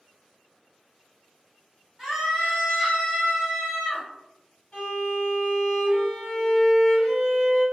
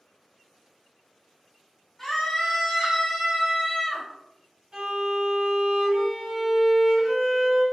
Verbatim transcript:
(no speech)